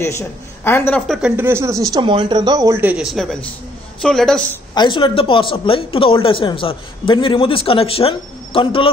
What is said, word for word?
and then after continuously the system monitor the voltages levels. So let us isolate the power supply to the voltage sensor. When we remove this connection, controller